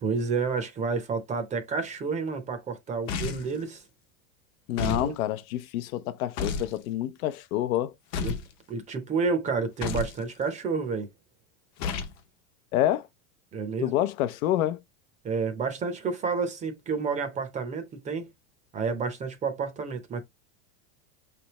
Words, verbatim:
Pois é, eu acho que vai faltar até cachorro, hein, mano, pra cortar o pelo deles. Não, cara, acho difícil soltar cachorro. O pessoal tem muito cachorro, ó. E, e tipo eu, cara, eu tenho bastante cachorro, velho. É? É Tu mesmo? gosta de cachorro, é? É bastante que eu falo assim, porque eu moro em apartamento, não tem? Aí é bastante pro apartamento, mas